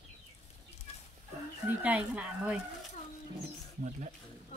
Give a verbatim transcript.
ดีใจขนาดเลยหมดแล้ว